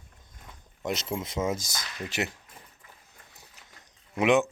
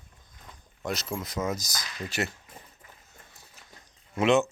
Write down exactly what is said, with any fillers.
Ouais, je commence à faire un dix. Ok. Bon là,